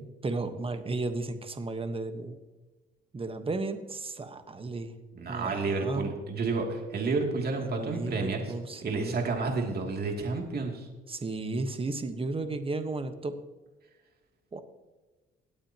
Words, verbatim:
Pero ma- ellos dicen que son más grandes del- de la Premier. Sale. No, el Liverpool, No. yo digo, el Liverpool ya lo El empató en Liverpool, Premiers y le saca sí. más del doble de Champions. Sí, sí, sí. Yo creo que queda como en el top cuatro.